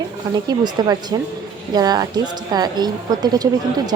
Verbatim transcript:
অনেকেই বুঝতে পারছেন যারা আর্টিস্ট তারা এই প্রত্যেকটা ছবি কিন্তু